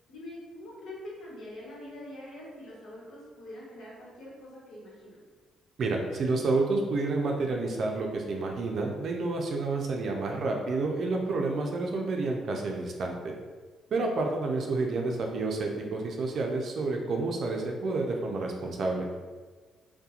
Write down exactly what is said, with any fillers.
Dime, ¿cómo crees que cambiaría la vida diaria si los adultos pudieran crear cualquier cosa que imaginan? Mira, si los adultos pudieran materializar lo que se imaginan, la innovación avanzaría más rápido y los problemas se resolverían casi al instante. Pero aparte también surgirían desafíos éticos y sociales sobre cómo usar ese poder de forma responsable.